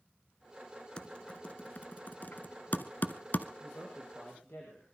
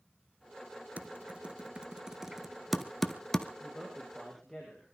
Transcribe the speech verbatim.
Both are together.